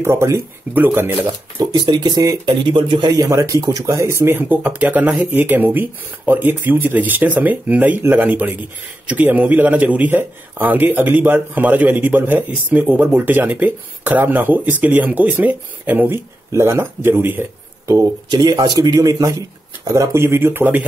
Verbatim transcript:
Properly glow करने लगा। तो इस तरीके से एलईडी बल्ब जो है ये हमारा ठीक हो चुका है। इसमें हमको अब क्या करना है, एक एमओवी और एक फ्यूज रेजिस्टेंस हमें नई लगानी पड़ेगी। चूंकि एमओवी लगाना जरूरी है, आगे अगली बार हमारा जो एलईडी बल्ब है इसमें ओवर वोल्टेज आने पे खराब ना हो, इसके लिए हमको इसमें एमओवी लगाना जरूरी है। तो चलिए आज के वीडियो में इतना ही। अगर आपको ये वीडियो थोड़ा भी